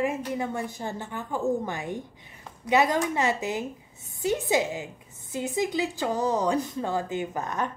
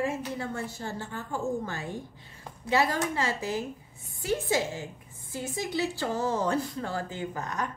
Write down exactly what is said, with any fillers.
hindi naman siya nakakaumay, gagawin nating sisig. Sisig lechon. No, diba?